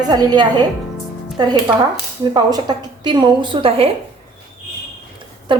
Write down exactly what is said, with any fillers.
झालेली आहे. तर हे पहा, तुम्ही पाहू शकता किती मऊसूत आहे. तर